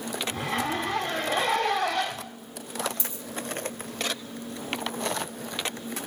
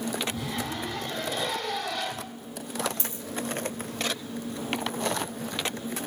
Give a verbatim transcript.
(no speech)